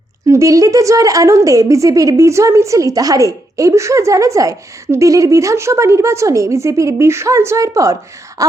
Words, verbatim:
দিল্লিতে জয়ের আনন্দে বিজেপির বিজয় মিছিল ইটাহারে। এই বিষয়ে জানা যায়, দিল্লির বিধানসভা নির্বাচনে বিজেপির বিশাল জয়ের পর